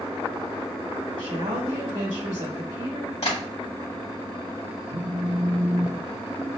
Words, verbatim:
Shall the adventures of the Peter